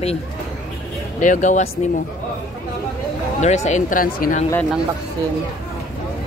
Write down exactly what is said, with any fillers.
Dayo gawas nimo. Dere sa entrance kinahanglan ng vaccine.